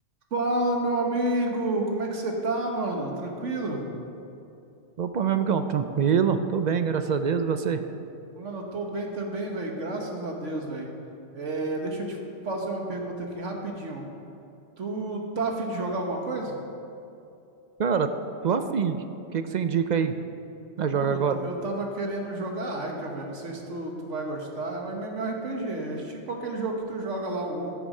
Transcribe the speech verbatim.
Fala, meu amigo, como é que você tá, mano? Tranquilo? Opa, meu amigão, tranquilo? Tô bem, graças a Deus, e você? Mano, eu tô bem também, velho, graças a Deus, velho. É, deixa eu te fazer uma pergunta aqui rapidinho. Tu tá afim de jogar alguma coisa? Cara, tô afim. O que que você indica aí na joga Mano, eu, t- agora? eu tava querendo jogar Aika, velho. Não sei se tu, tu vai gostar. É um MMORPG. É tipo aquele jogo que tu joga lá,